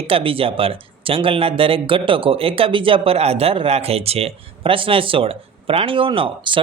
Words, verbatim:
એકાબીજા પર? જંગલના દરેક ઘટકો એકાબીજા પર આધાર રાખે છે. પ્રશ્ન સોળ. પ્રાણીઓનો